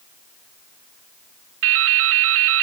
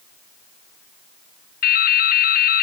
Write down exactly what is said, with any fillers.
(no speech)